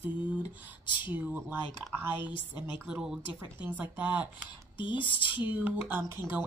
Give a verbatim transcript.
food to like ice and make little different things like that. These two um, can go